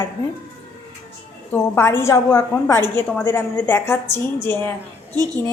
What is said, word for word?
থাকবে। তো বাড়ি যাব এখন, বাড়ি গিয়ে তোমাদের আমি দেখাচ্ছি যে কি কিনে